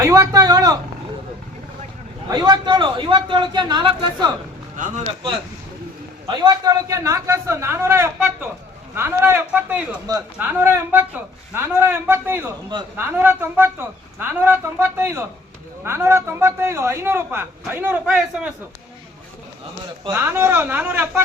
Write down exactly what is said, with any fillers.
ಐವತ್ತೇಳು ಐವತ್ತೇಳು ಐವತ್ತೇಳಕ್ಕೆ ನಾಲ್ಕು ಪ್ಲಸ್ ನಾನೂರ ಎಪ್ಪತ್ತು ಐವತ್ತೇಳಕ್ಕೆ ನಾಲ್ಕು ಪ್ಲಸ್ ನಾನೂರ ಎಪ್ಪತ್ತು ನಾನೂರ ಎಪ್ಪತ್ತೈದು ನಾನೂರ ಎಂಬತ್ತು ನಾನೂರ ಎಂಬತ್ತೈದು ನಾನೂರ ತೊಂಬತ್ತು ನಾನೂರ ತೊಂಬತ್ತೈದು ನಾನೂರ ತೊಂಬತ್ತೈದು ಐನೂರು ರೂಪಾಯಿ ಐನೂರು ರೂಪಾಯಿ ಎಸ್ ಎಂ ಎಸ್ ನಾನೂರು ನಾನೂರ ಎಪ್ಪತ್ತು